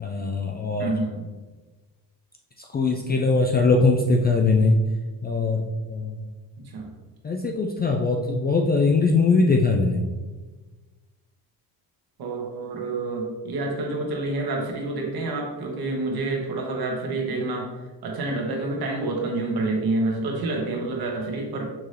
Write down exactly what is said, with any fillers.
अ, और हुँ। इसको इसके अलावा शार्लक होम्स देखा है मैंने और अच्छा। ऐसे कुछ था बहुत बहुत इंग्लिश मूवी भी देखा है मैंने। और ये आजकल जो चल रही है वेब सीरीज वो देखते हैं आप? क्योंकि मुझे थोड़ा सा वेब सीरीज देखना अच्छा नहीं लगता, क्योंकि टाइम बहुत कंज्यूम कर लेती हैं। वैसे तो अच्छी लगती है मतलब वेब सीरीज, पर